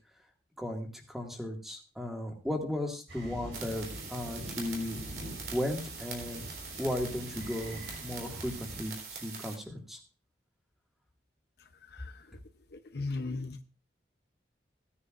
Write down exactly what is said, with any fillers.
going to concerts. Uh, what was the one that uh, you went, and why don't you go more frequently to concerts? Mm,